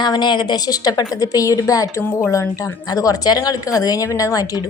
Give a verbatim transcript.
അവന് ഏകദേശം ഇഷ്ടപ്പെട്ടത് ഇപ്പോൾ ഈ ഒരു ബാറ്റും ബോളും കേട്ടോ. അത് കുറച്ച് നേരം കളിക്കും, അത് കഴിഞ്ഞാൽ പിന്നെ അത് മാറ്റിയിടും.